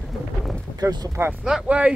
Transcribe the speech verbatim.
Coastal path that way.